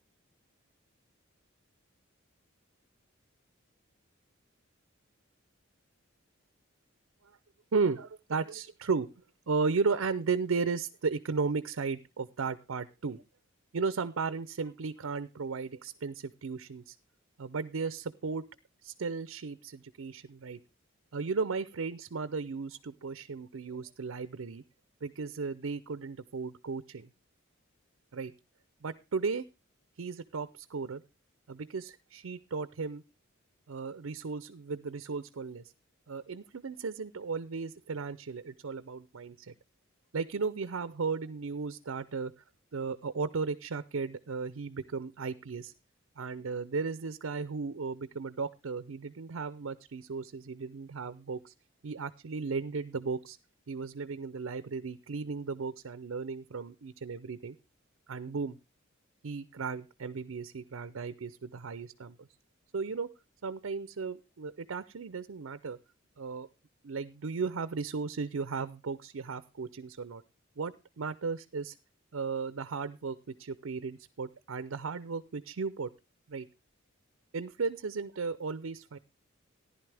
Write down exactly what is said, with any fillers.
Hmm, that's true. Uh, you know, and then there is the economic side of that part too. You know, some parents simply can't provide expensive tuitions, uh, but their support still shapes education, right? Uh, you know, my friend's mother used to push him to use the library because uh, they couldn't afford coaching, right? But today, he is a top scorer uh, because she taught him uh, resource with resourcefulness. Uh, influence isn't always financial; it's all about mindset. Like you know, we have heard in news that uh, the uh, auto rickshaw kid uh, he become I P S, and uh, there is this guy who uh, become a doctor. He didn't have much resources. He didn't have books. He actually lended the books. He was living in the library, cleaning the books and learning from each and everything. And boom, he cracked M B B S, he cracked I P S with the highest numbers. So, you know, sometimes uh, it actually doesn't matter. Uh, like, do you have resources, you have books, you have coachings or not? What matters is uh, the hard work which your parents put and the hard work which you put, right? Influence isn't uh, always fine.